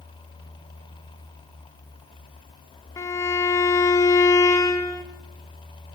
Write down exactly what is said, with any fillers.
(no speech)